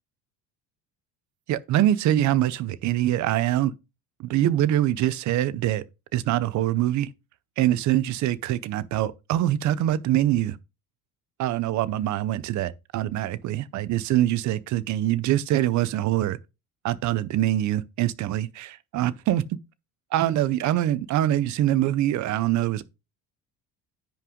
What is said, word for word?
Yeah, let me tell you how much of an idiot I am. But you literally just said that it's not a horror movie, and as soon as you said "click" and I thought, "Oh, he talking about The Menu." I don't know why my mind went to that automatically. Like, as soon as you said "click" and you just said it wasn't horror, I thought of The Menu instantly. Uh, I don't know if you I don't I don't know if you've seen that movie, or I don't know if it's